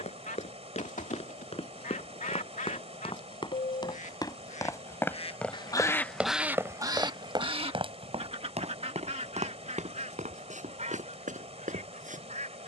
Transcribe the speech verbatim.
(no speech)